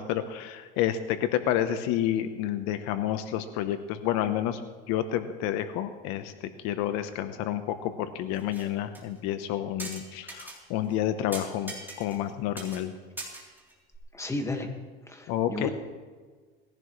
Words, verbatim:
pero este, ¿qué te parece si dejamos los proyectos? Bueno, al menos yo te, te dejo, este, quiero descansar un poco porque ya mañana empiezo un, un día de trabajo como más normal. Sí, dale. Ok.